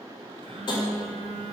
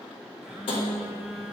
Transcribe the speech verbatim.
(no speech)